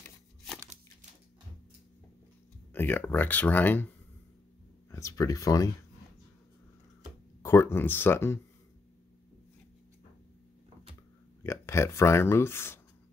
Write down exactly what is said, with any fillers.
I got Rex Ryan. That's pretty funny. Courtland Sutton. We got Pat Freiermuth.